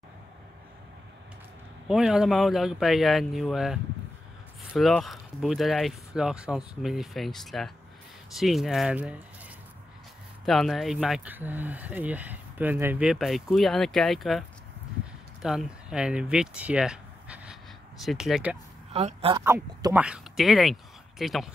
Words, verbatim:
Hoi allemaal, welkom bij een nieuwe vlog, boerderijvlog van familie Veenstra zien. En dan, uh, ik maak, uh, ik ben weer bij koeien aan het kijken. Dan een witje zit lekker aan, uh, au, domme, tering, het is nog